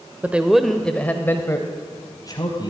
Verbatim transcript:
But they wouldn't if it hadn't been for Choki.